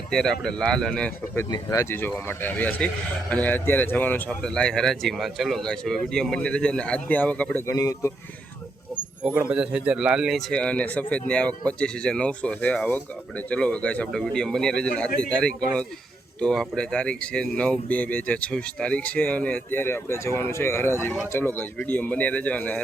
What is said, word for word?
અત્યારે આપણે લાલ અને સફેદની હરાજી જોવા માટે આવ્યા છીએ અને અત્યારે જવાનું છે આપણે લાઈ હરાજીમાં. ચલો ગાઈસ હવે વિડીયો બની રહેશે. અને આજની આવક આપણે ગણી તો ઓગણપચાસ હજાર લાલની છે અને સફેદની આવક પચીસ હજાર નવસો છે આવક આપણે. ચલો ગાઈસ આપણે વિડીયો બની રહેશે. અને આજની તારીખ ગણો તો આપણે તારીખ છે નવ બે બે હજાર છવ્વીસ તારીખ છે અને અત્યારે આપણે જવાનું છે હરાજીમાં. ચલો ગાઈસ વિડીયો બની રહેશે. અને